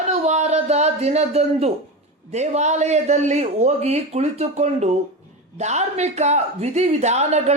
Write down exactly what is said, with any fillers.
ಭಾನುವಾರದ ದಿನದಂದು ದೇವಾಲಯದಲ್ಲಿ ಹೋಗಿ ಕುಳಿತುಕೊಂಡು ಧಾರ್ಮಿಕ ವಿಧಿವಿಧಾನಗಳ